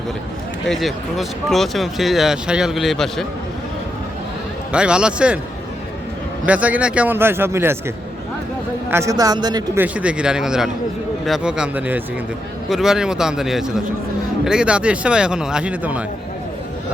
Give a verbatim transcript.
করে এই যে ক্রোচ ক্রোচ এবং সাইকেলগুলি এই পাশে। ভাই ভালো আছেন? বেচা কিনা কেমন ভাই সব মিলে আজকে? আজকে তো আমদানি একটু বেশি দেখি রানীগঞ্জের হাটে, ব্যাপক আমদানি হয়েছে, কিন্তু কুরবানির মতো আমদানি হয়েছে দর্শক। এটা কি দাঁতে এসছে ভাই? এখনো আসেনি তো মনে হয়।